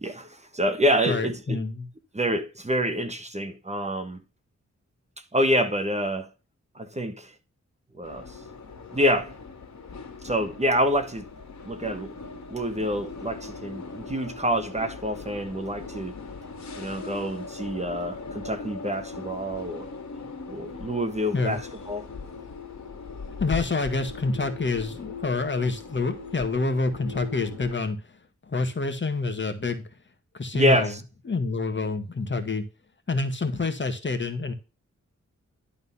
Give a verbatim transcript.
Yeah. So yeah, it, Right. it's it, Yeah. very it's very interesting. Um. Oh yeah, but uh, I think what else? Yeah. So yeah, I would like to look at Louisville, Lexington. Huge college basketball fan. Would like to, you know, go and see uh, Kentucky basketball or, or Louisville Yeah. basketball. And also, I guess Kentucky is, or at least, Lou- yeah, Louisville, Kentucky is big on horse racing. There's a big casino Yes. in Louisville, Kentucky, and then some place I stayed in, in